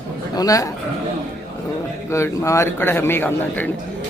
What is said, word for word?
అవునా, గుడ్. మా వారికి కూడా హెమ్మీగా ఉందంటండి.